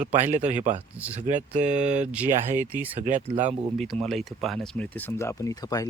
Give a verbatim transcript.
पाहिलं तर हे पहा, सगळ्यात जी आहे ती सगळ्यात लांब ओंबी तुम्हाला इथं पाहण्यास मिळते. समजा आपण इथं पाहिलं